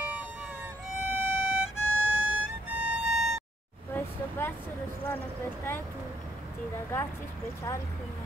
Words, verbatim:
Questo pezzo lo suono per te e tutti i ragazzi speciali come